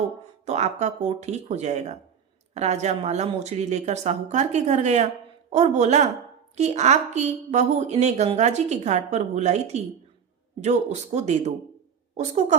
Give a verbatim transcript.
तो आपका कोट ठीक हो जाएगा। राजा माला मोचड़ी लेकर साहूकार के घर गया और बोला कि आपकी बहू इन्हें गंगा जी के घाट पर भुलाई थी, जो उसको दे दो। उसको